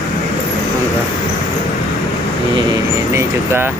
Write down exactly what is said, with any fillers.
Ini juga